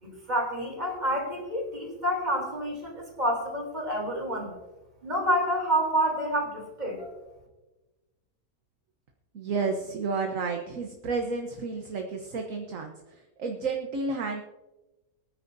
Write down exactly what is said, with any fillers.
Exactly, and I think he teaches that transformation is possible for everyone, no matter how far they have drifted. Yes, you are right. His presence feels like a second chance, a gentle hand